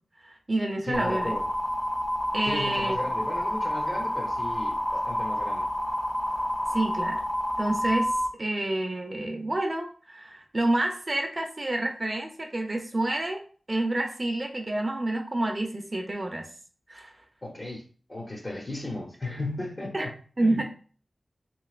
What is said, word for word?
Y Venezuela, Sí, obviamente. sí es mucho más Eh, grande. Bueno, no mucho más grande, pero sí bastante más grande. sí, claro. Entonces, eh, bueno, lo más cerca, así de referencia que te suene es Brasilia, que queda más o menos como a diecisiete horas. Ok, ok, está lejísimos.